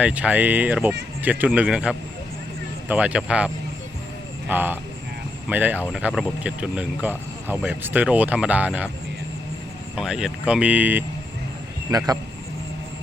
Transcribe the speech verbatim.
ให้ใช้ระบบ เจ็ดจุดหนึ่ง นะครับแต่ว่าเจ้าภาพไม่ได้เอานะครับระบบ เจ็ดจุดหนึ่ง ก็เอาแบบสเตอริโอธรรมดานะครับของ ไอ เอส ก็มีนะครับ